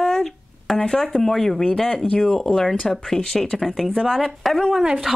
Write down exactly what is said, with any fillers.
And I feel like the more you read it, you learn to appreciate different things about it. Everyone I've talked